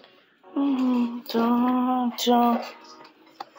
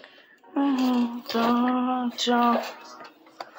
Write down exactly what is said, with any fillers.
嗯，走走。